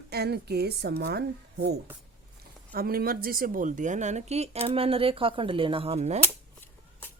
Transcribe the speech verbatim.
N के समान हो। अपनी मर्जी से बोल दिया ना कि एम एन रेखाखंड लेना हमने,